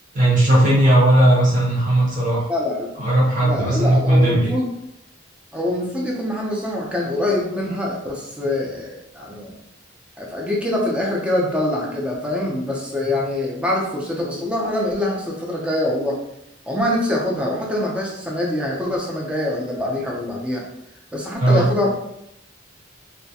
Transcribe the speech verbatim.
يعني مش رافينيا ولا مثلا محمد صلاح؟ لا لا اقرب حد لا مثلا لا، هو ممكن ديمبلي. المفروض هو المفروض يكون محمد صلاح كان قريب منها، بس آه، يعني جه كده في الاخر كده اتدلع كده فاهم، بس يعني بعد فرصته، بس والله اعلم ايه اللي هيحصل الفتره الجايه والله. عمري نفسي ياخدها، وحتى لو ما خدهاش السنه دي هياخدها السنه الجايه ولا بعديها ولا بعديها، بس حتى لو اه. ياخدها